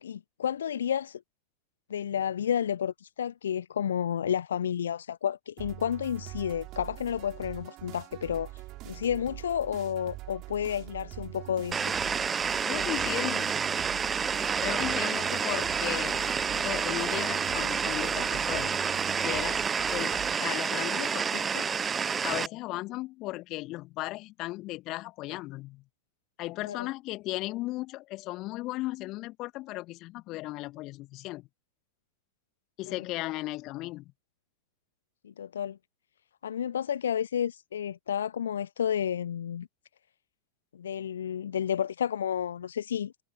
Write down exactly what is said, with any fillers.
¿Y cuánto dirías de la vida del deportista que es como la familia? O sea, cua- que- ¿en cuánto incide? Capaz que no lo puedes poner en un porcentaje, pero ¿incide mucho o, o puede aislarse un poco de eso? Creo que incide mucho. Creo que incide mucho porque eh, evidencia muchas cosas. Considera que el- o sea, la familia a veces avanzan porque los padres están detrás apoyándolo. Hay Claro, personas que tienen mucho, que son muy buenos haciendo un deporte, pero quizás no tuvieron el apoyo suficiente y se quedan en el camino. sí, total. A mí me pasa que a veces eh, está como esto de, mm, del, del deportista como, no sé si